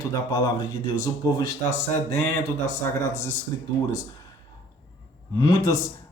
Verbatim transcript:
da palavra de Deus, o povo está sedento das Sagradas Escrituras. Muitas